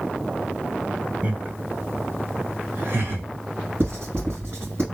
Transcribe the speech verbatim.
(no speech)